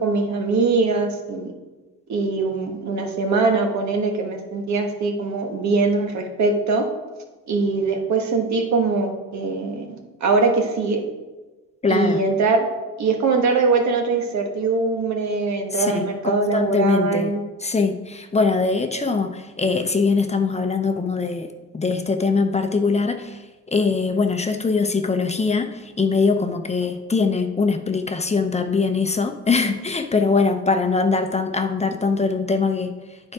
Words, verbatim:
con mis amigas y, y un- una semana, ponele que me sentía así como bien al respecto y después sentí como que ahora que sigue y Claro, entrar, y es como entrar de vuelta en otra incertidumbre, entrar al sí, mercado constantemente. laboral. Sí. Bueno, de hecho, eh, si bien estamos hablando como de, de este tema en particular, eh, bueno, yo estudio psicología y medio como que tiene una explicación también eso, pero bueno, para no andar tan, andar tanto en un tema que